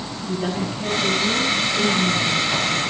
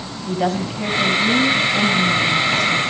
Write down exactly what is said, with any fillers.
Und lassen es